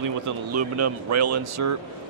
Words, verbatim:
with an aluminum rail insert